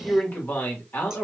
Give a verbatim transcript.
You're in combined out